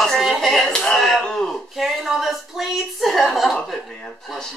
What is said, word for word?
Chris, uh, carrying all those plates. I love it, man. Plus